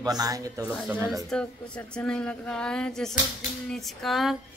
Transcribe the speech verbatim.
बनाएंगे तो लोग समझ तो कुछ अच्छा नहीं लग रहा है। जैसे दिन निचकार